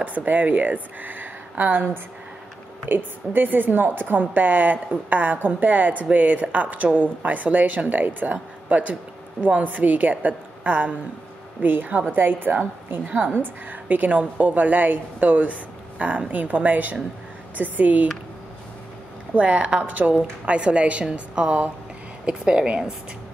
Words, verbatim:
types of areas. And it's, this is not compared, uh, compared with actual isolation data, but once we get that, um, we have a data in hand, we can overlay those um, information to see where actual isolations are experienced.